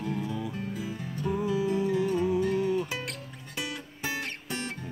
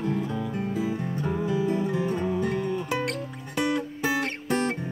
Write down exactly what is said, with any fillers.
(no speech)